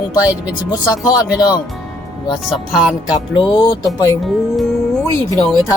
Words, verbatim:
ลงไปจะเป็นสมุทรสาครพี่น้องว่าสะพานกับโลตรงไปวุ้ยพี่น้องเอ้ย